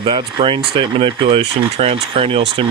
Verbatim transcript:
That's brain state manipulation, transcranial stimulation.